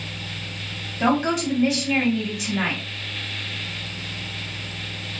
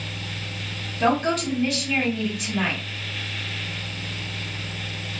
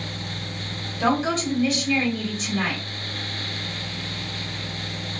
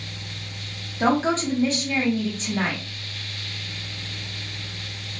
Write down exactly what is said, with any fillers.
Don't go to the missionary meeting tonight.